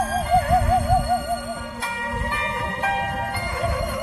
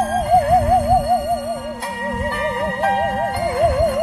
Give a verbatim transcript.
(no speech)